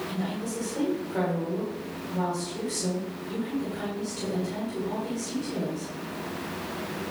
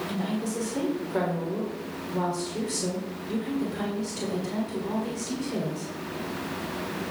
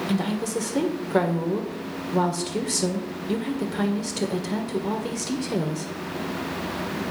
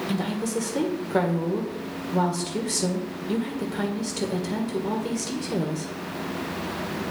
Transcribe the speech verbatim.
and I was asleep, Raoul, whilst you, sir, you had the kindness to attend to all these details.